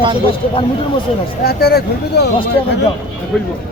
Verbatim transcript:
দশ টাকার মুঠের মতো আছে। এত রে খুলবি তো? দশ টাকা খুলবো।